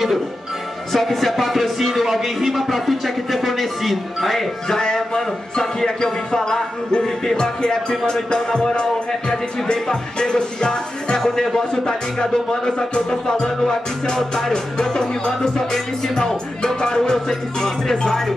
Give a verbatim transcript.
Só que se é patrocínio, alguém rima pra tu, tinha que ter fornecido. Aí, já é, mano, só que é que eu vim falar. O hip rock é mano, então na moral o rap a gente vem pra negociar. É o negócio, tá ligado, mano, só que eu tô falando aqui, cê é otário. Eu tô rimando, sou M C não, meu caro, eu sei que sou empresário.